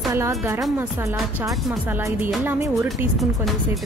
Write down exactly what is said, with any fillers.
masala, garam masala, chat masala இது எல்லாமே ஒரு டீஸ்பூன் கொஞ்சம் சேர்த்து